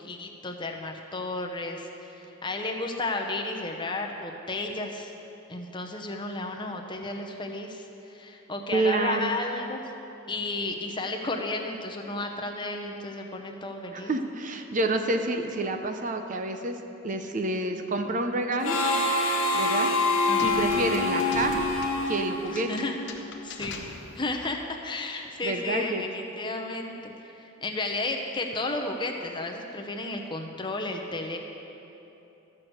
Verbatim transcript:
jueguitos de armar torres. A él le gusta abrir y cerrar botellas. Entonces, si uno le da una botella, él es feliz. O que agarra Claro. algo y, y sale corriendo, entonces uno va atrás de él y entonces se pone todo feliz. Yo no sé si, si le ha pasado que a veces les, les compra un regalo, ¿verdad? Y prefieren la caja que el juguete, Sí. Sí, sí, ¿verdad? Que definitivamente. En realidad, que todos los juguetes a veces prefieren el control, el teléfono